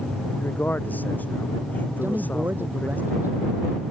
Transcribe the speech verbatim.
Regard this section of it. Tell me board the rank.